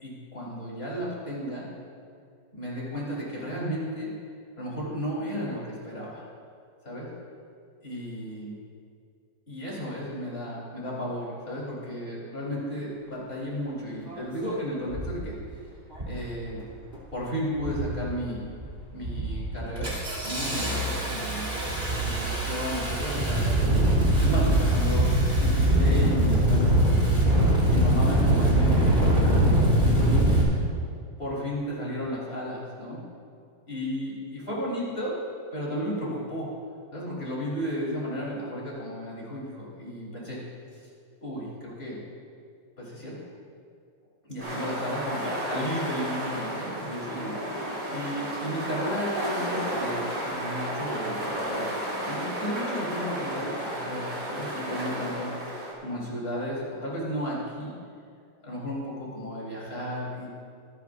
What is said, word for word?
y cuando ya la obtenga, me dé cuenta de que realmente, a lo mejor no era lo que esperaba, ¿sabes? Y y eso es me da me da pavor, ¿sabes? Porque realmente batallé mucho, y te lo digo en el contexto de que, eh, por fin pude sacar mi mi carrera. Por fin te salieron las alas, ¿no? Y y fue bonito, pero también me preocupó, ¿sabes? Porque lo vi de esa manera metafórica como me dijo, y dijo y pensé: "Uy, creo que, pues, es cierto". Y así me estaba salí feliz, por así decirlo. Y y mi carrera es algo que me hace tiene mucho que como en ciudades, tal vez no aquí, a lo mejor un poco como de viajar y